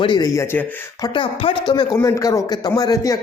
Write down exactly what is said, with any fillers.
મળી રહ્યા છે. ફટાફટ તમે કોમેન્ટ કરો કે તમારે ત્યાં